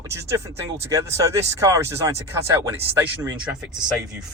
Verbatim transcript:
which is a different thing altogether. So this car is designed to cut out when it's stationary in traffic to save you